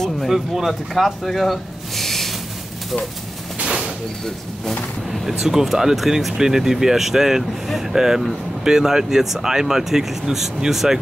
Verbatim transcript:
Fünf Monate Cut, Digga. So. In Zukunft alle Trainingspläne, die wir erstellen, ähm, beinhalten jetzt einmal täglich News Cycle.